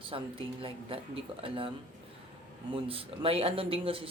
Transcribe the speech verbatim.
something like that, hindi ko alam. Moons, may ano din kasi